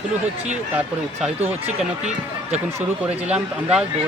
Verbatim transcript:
হচ্ছি, তারপরে উৎসাহিত হচ্ছি, কেন কি যখন শুরু করেছিলাম আমরা